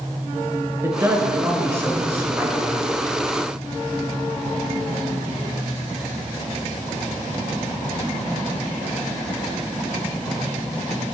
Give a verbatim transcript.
The dirt always so slightly.